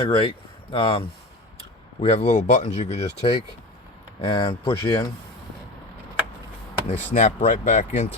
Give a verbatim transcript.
Great. Um, we have little buttons you could just take and push in, and they snap right back into